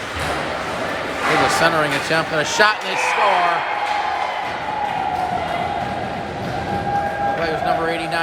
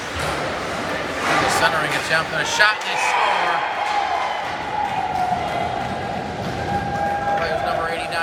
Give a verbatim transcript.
Centering attempt and a shot and a score.